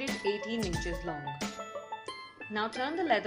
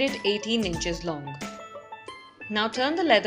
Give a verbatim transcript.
eighteen inches long. Now turn the leather